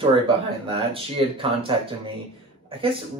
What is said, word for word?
story behind that. She had contacted me, I guess